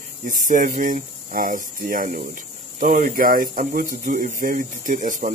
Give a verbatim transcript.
is serving as the anode. Don't worry guys, I'm going to do a very detailed explanation